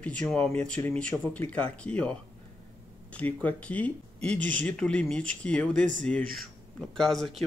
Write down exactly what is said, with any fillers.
pedir um aumento de limite, eu vou clicar aqui, ó, clico aqui e digito o limite que eu desejo. No caso aqui,